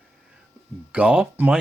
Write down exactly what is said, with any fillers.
Gap my